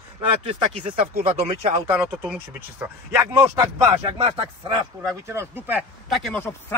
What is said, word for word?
No jak tu jest taki zestaw, kurwa, do mycia auta, no to to musi być czysto. Jak możesz tak dbać, jak masz tak strasz, kurwa, jak wycierasz dupę, takie masz obstra...